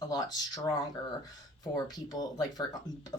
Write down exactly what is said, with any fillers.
a lot stronger for people, like for